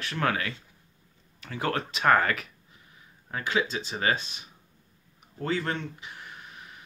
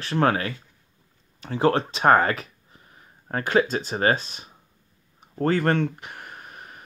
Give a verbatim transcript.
some money and got a tag and clipped it to this, or even